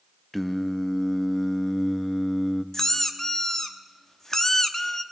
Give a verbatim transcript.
Do